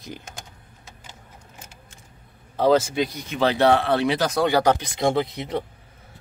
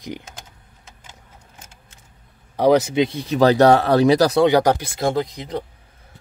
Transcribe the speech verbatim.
Aqui. A U S B aqui que vai dar alimentação, já tá piscando aqui.